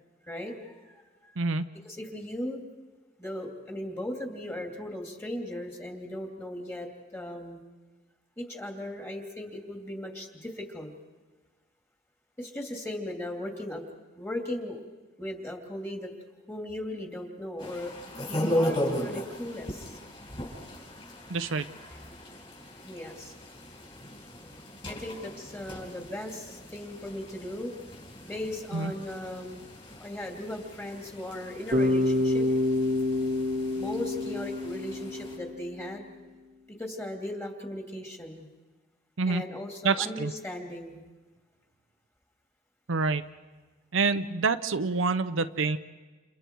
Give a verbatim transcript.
right? Mhm. Because if you, the, I mean, both of you are total strangers and you don't know yet um, each other, I think it would be much difficult. It's just the same with uh, working a, working with a colleague that whom you really don't know or you thought you were the clueless. That's right. Yes, I think that's uh, the best thing for me to do, based Mhm. on. Um, I ha- do have friends who are in a relationship, most chaotic relationship that they had, because uh, they lack communication Mhm. and also That's true. understanding. Right. And that's one of the things